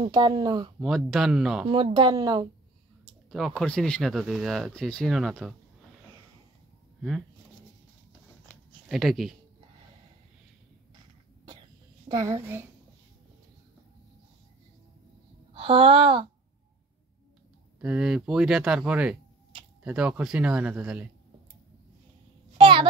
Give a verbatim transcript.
মধ্যাহ্ন মধ্যাহ্ন মধ্যাহ্ন তো অক্ষর চিনিস না তো তুই চিনো না তো হুম এটা কি দাঁড়াবে হ পইরা তারপরে তাই তো অক্ষর চিনা হয় না তো তাহলে